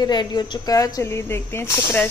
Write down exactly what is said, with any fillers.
Ready हो चुका है। चलिए देखते हैं इसको प्रेस